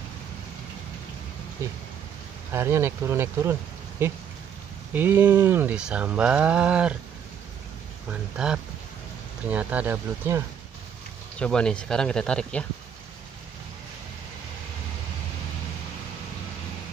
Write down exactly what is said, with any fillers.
Ih, airnya naik turun naik turun. Ih, ing disambar. Mantap. Ternyata ada belutnya. Coba nih, sekarang kita tarik ya.